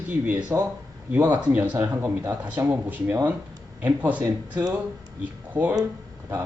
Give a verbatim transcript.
쓰기 위해서 이와 같은 연산을 한 겁니다. 다시 한번 보시면 엔 퍼센트 이퀄 그 다음